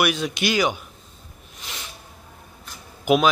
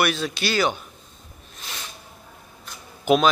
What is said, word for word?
Coisa aqui, ó. Como